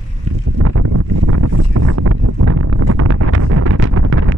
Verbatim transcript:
(no speech)